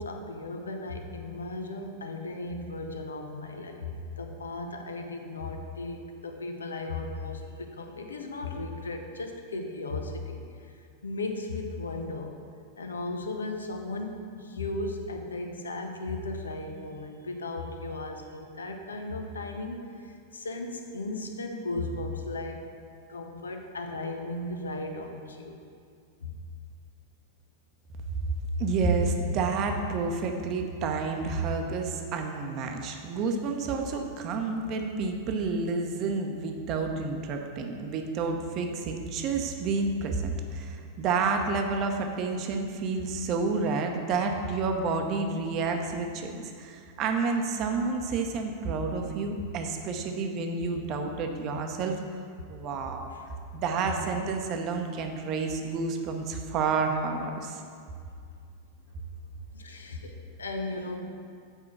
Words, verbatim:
appear when I imagine alternate version of my life. The path I did not take, the people I almost become. It is not regret, just curiosity mixed with wonder. And also when someone hears at the exactly the right moment without you asking, that kind of timing sends instant goosebumps like comfort arriving right on cue. Yes, that perfectly timed hug is unmatched. Goosebumps also come when people listen without interrupting, without fixing, just being present. That level of attention feels so rare that your body reacts with chills. And when someone says, I'm proud of you, especially when you doubted yourself, wow, that sentence alone can raise goosebumps for hours. And you know